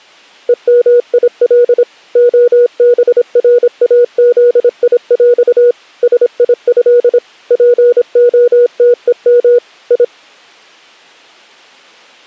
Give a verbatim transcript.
(no speech)